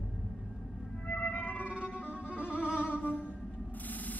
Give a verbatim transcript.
(no speech)